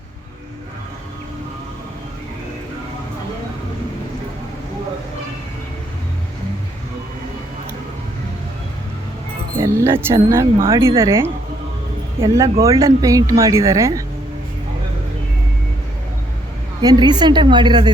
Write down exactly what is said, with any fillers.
ಎಲ್ಲ ಚೆನ್ನಾಗಿ ಮಾಡಿದ್ದಾರೆ, ಎಲ್ಲ ಗೋಲ್ಡನ್ ಪೇಂಟ್ ಮಾಡಿದ್ದಾರೆ. ಏನು ರೀಸೆಂಟಾಗಿ ಮಾಡಿರೋದು